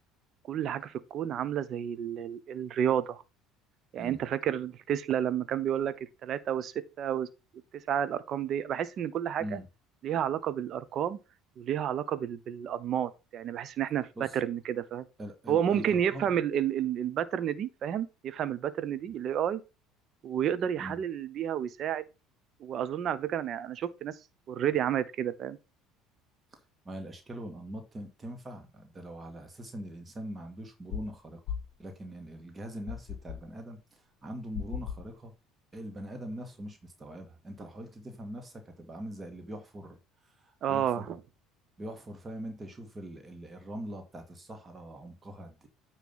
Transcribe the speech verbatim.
كل حاجة في الكون عاملة زي ال... ال- الرياضة. يعني مم. انت فاكر تسلا لما كان بيقول لك التلاتة والستة والتسعة، الارقام دي بحس ان كل حاجة مم. ليها علاقة بالارقام وليها علاقة بال... بالانماط. يعني بحس ان احنا في بص، باترن كده، فاهم؟ ال هو ال ممكن يفهم الارقام. ال... ال... ال- الباترن دي، فاهم؟ يفهم الباترن دي الاي اي، ويقدر مم. يحلل بيها ويساعد. واظن على فكرة انا انا شفت ناس اوريدي عملت كده، فاهم؟ مع الاشكال والانماط تن- تنفع ده لو على اساس ان الانسان ما عندوش مرونة خارقة، لكن ال- الجهاز النفسي بتاع البني ادم عنده مرونة خارقة. البني ادم نفسه مش مستوعبها. انت لو حاولت تفهم نفسك هتبقى عامل زي اللي بيحفر اه. بيحفر بيحفر فاهم انت، يشوف ال ال الرملة بتاعت الصحراء عمقها قد ايه.